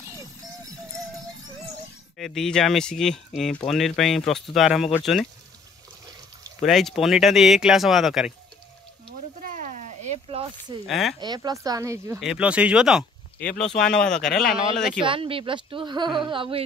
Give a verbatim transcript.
दी जा मिसिकी पनीर पे प्रस्तुत आरंभ कर पूरा पनीर टा ए क्लास हवा दरकार मोर पूरा ए प्लस ए प्लस वन हे जो ए प्लस हे जो तो ए प्लस वन हवा दरकार है ना नले देखियो वन बी प्लस टू सब